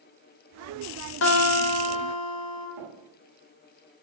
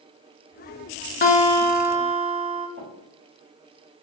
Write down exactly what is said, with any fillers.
(no speech)